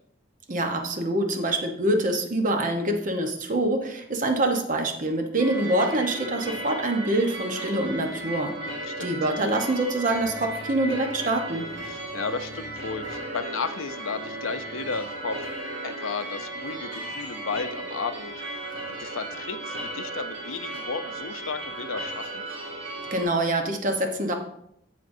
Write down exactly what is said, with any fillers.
Ja, absolut. Zum Beispiel Goethes Über allen Gipfeln ist True ist ein tolles Beispiel. Mit wenigen Worten entsteht da sofort ein Bild von Stille und Natur. Die Stimmt. Wörter lassen sozusagen das Kopfkino direkt starten. Ja, das stimmt wohl. Beim Nachlesen, da hatte ich gleich Bilder im Kopf, etwa das ruhige Gefühl im Wald am Abend. Gibt es da Tricks, wie Dichter mit wenigen Worten so starke Bilder schaffen? Genau, ja, Dichter setzen da